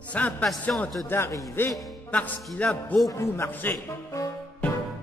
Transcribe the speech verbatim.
s'impatiente d'arriver parce qu'il a beaucoup marché.